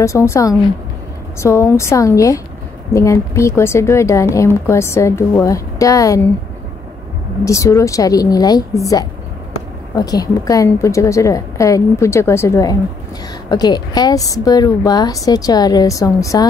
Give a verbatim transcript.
Songsang songsang ya, dengan P kuasa dua dan M kuasa dua, dan disuruh cari nilai Z. Okey, bukan punca kuasa dua, eh, punca kuasa dua M. Okey, S berubah secara songsang